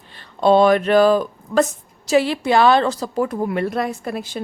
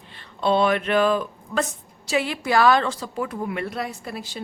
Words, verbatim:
और बस चाहिए प्यार और सपोर्ट, वो मिल रहा है इस कनेक्शन